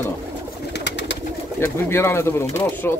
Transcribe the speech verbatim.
No. Jak wybierane to będą droższe od